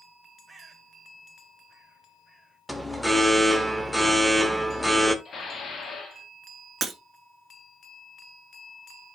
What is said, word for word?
(no speech)